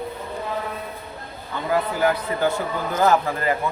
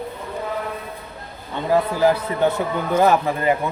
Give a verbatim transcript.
আমরা চলে আসছি দর্শক বন্ধুরা আপনাদের এখন